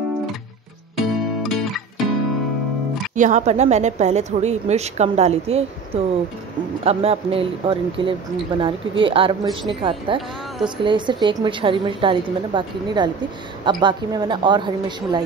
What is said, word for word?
यहाँ पर ना मैंने पहले थोड़ी मिर्च कम डाली थी, तो अब मैं अपने और इनके लिए बना रही, क्योंकि अरब मिर्च नहीं खाता है, तो उसके लिए सिर्फ एक मिर्च हरी मिर्च डाली थी मैंने, बाकी नहीं डाली थी। अब बाकी में मैंने और हरी मिर्च मिलाई।